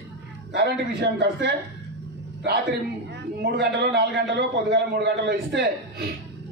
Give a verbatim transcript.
current విషయానికి వస్తే రాత్రి మూడు గంటలు నాలుగు గంటలు పొద్దుగాల మూడు గంటలు ఇస్తే